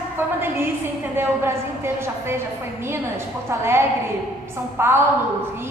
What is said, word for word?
Foi uma delícia, entendeu? O Brasil inteiro já fez, já foi em Minas, Porto Alegre, São Paulo, Rio.